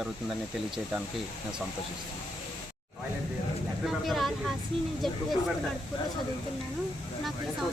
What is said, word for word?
జరుగుతుందని తెలియచేయడానికి నేను సంతోషిస్తున్నాను. నా పేరు ఆర్ హాసిని, నేను జెడ్ వేసుకున్నాడు చదువుతున్నాను. నాకు